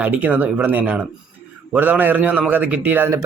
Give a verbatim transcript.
അടിക്കുന്നതും ഇവിടെ നിന്ന് തന്നെയാണ്. ഒരു തവണ എറിഞ്ഞു, നമുക്കത് കിട്ടിയില്ല, അതിൻ്റെ